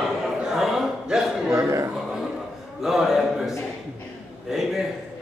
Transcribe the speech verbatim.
Huh? Yes, we were. Lord have mercy. Amen.